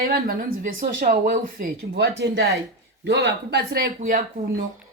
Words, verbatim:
vanhu vanonzi vesocial welfare chimbovhatendai ndo vakubatsirai kuya kuno